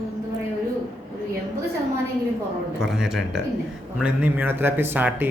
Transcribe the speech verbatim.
എന്താ പറയുക, ഒരു ഒരു എൺപത് ശതമാനമെങ്കിലും കുറവുണ്ട്, കുറഞ്ഞിട്ടുണ്ട്. നമ്മൾ ഇന്ന് ഇമ്മ്യൂണോതെറാപ്പി സ്റ്റാർട്ട്